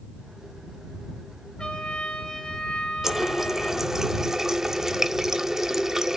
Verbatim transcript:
(no speech)